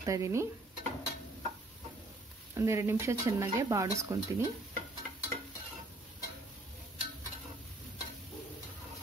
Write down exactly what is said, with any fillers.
ಹಾಕ್ತಾ ಇದ್ದೀನಿ. ಒಂದೆರಡು ನಿಮಿಷ ಚೆನ್ನಾಗಿ ಬಾಡಿಸ್ಕೊತೀನಿ.